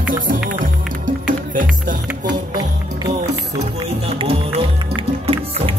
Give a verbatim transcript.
tesoro, festa por banco, subo y naboro.